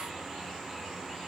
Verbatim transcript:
(no speech)